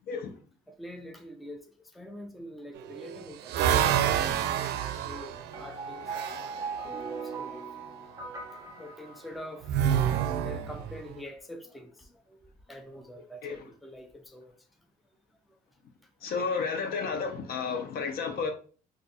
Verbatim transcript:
I played little D L C. Spider-Man's a like relatable character, very hard things and complex stories. But instead of uh, complaining, he accepts things and moves on. That's why Okay. people like him so much. So rather than other, uh, for example,